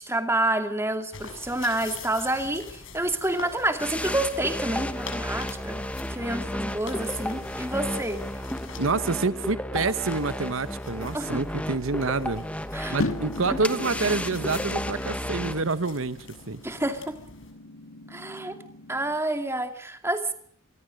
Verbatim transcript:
trabalho, né, os profissionais e tal, aí eu escolhi matemática. Eu sempre gostei também de matemática, criando essas boas, assim. E você? Nossa, eu sempre fui péssimo em matemática. Nossa, nunca entendi nada. Mas em todas as matérias de exatas eu fracassei miseravelmente, assim. Ai, ai. As...